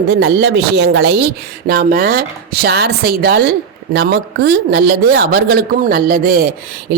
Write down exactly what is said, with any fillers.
வந்து நல்ல விஷயங்களை நாம் ஷேர் செய்தால் நமக்கு நல்லது, அவர்களுக்கும் நல்லது.